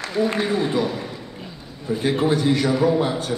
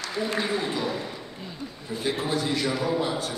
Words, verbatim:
Un minuto, perché come si dice a Roma c'è